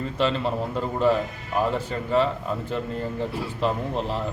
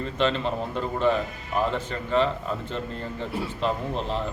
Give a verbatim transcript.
జీవితాన్ని మనమందరూ కూడా ఆదర్శంగా అనుచరణీయంగా చూస్తాము. వాళ్ళ